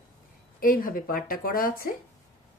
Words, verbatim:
এইভাবে পাড়টা করা আছে।